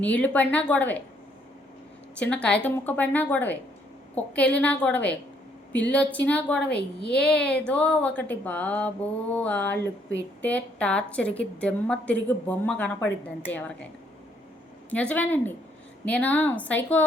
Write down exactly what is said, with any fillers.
నీళ్లు పడినా గొడవే, చిన్న కాగితం ముక్క పడినా గొడవే, కుక్క వెళ్ళినా గొడవే, పిల్లి వచ్చినా గొడవే, ఏదో ఒకటి బాబో వాళ్ళు పెట్టే టార్చర్కి దెమ్మ తిరిగి బొమ్మ కనపడిద్ది అంతే ఎవరికైనా. నిజమేనండి, నేను సైకో